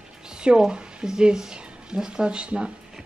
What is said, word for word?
Все здесь достаточно